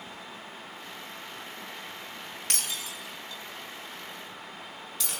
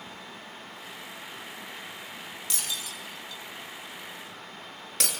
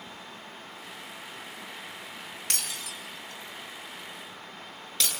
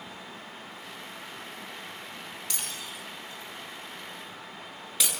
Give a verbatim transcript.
(no speech)